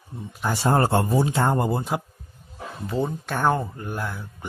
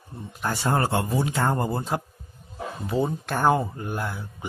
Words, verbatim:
Tại sao là có vốn cao và vốn thấp? Vốn cao là